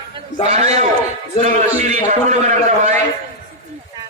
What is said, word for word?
गानायाव जों सिरि थाथ'नो गोनां जाबाय।